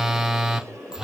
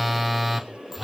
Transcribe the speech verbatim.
(no speech)